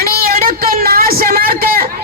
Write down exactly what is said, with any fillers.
പണിയെടുക്കുന്ന ആശമാർക്ക്